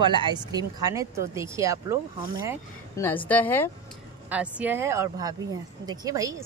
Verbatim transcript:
वाला आइसक्रीम खाने। तो देखिए आप लोग, हम हैं, नजदा है, आसिया है और भाभी हैं। देखिए भाई